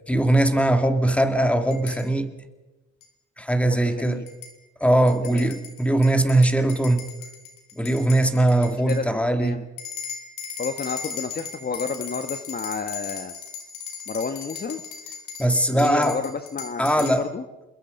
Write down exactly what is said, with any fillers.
في أغنية اسمها حب خانقة أو حب خنيق، حاجة زي كده. اه، وليه وليه أغنية اسمها شيراتون، وليه أغنية اسمها فولت شيراتون. عالي. خلاص انا هاخد بنصيحتك وهجرب النهارده اسمع آه، مروان موسى. بس بقى وهجرب اسمع شيرين أعلى برضو.